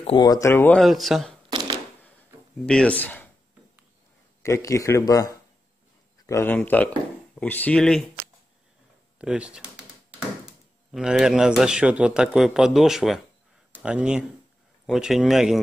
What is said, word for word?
легко отрываются без каких-либо, скажем так, усилий. То есть, наверное, за счет вот такой подошвы они очень мягенькие.